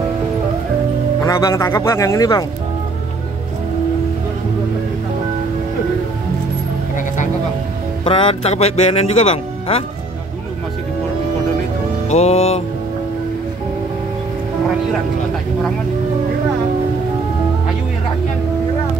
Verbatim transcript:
Mana bang tangkap bang yang ini bang? Pernah ketangkap bang? Pernah ditangkap B N N juga bang? Hah? Dulu masih di Polda Metro. Oh. Orang Iran katanya, orang mana? Iran. Ayo Iranian. Iran.